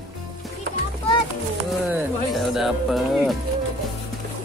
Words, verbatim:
Saya dapat.